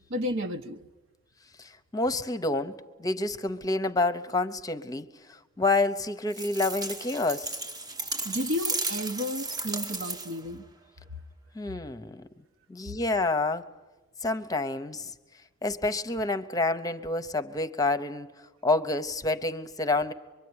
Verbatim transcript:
but they never do. Mostly don't, they just complain about it constantly while secretly loving the chaos. Did you ever think about leaving? Hmm, yeah, sometimes, especially when I'm crammed into a subway car in August, sweating, surrounded.